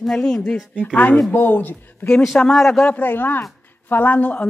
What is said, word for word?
Não é lindo isso? Incrível. I'm bold. Porque me chamaram agora para ir lá falar no,